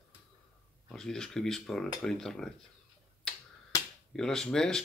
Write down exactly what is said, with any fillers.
els vídeos que he vist per, per internet. I res més,